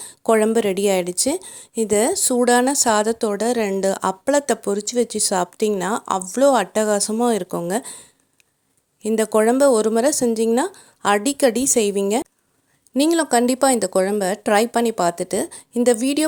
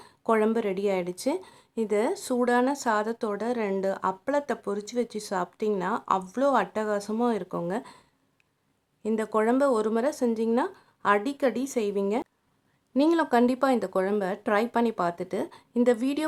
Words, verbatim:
குழம்பு ரெடி ஆகிடுச்சு. இது சூடான சாதத்தோட ரெண்டு அப்பளத்தை பொரித்து வச்சு சாப்பிட்டிங்கன்னா அவ்வளோ அட்டகாசமாக இருக்குங்க. இந்த குழம்பை ஒரு முறை செஞ்சிங்கன்னா அடிக்கடி செய்வீங்க. நீங்களும் கண்டிப்பாக இந்த குழம்பை ட்ரை பண்ணி பார்த்துட்டு இந்த வீடியோ